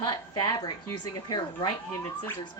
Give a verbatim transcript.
cut fabric using a pair of right-handed scissors.